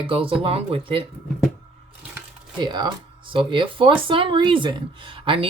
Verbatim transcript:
that goes along with it. Yeah. So if for some reason I need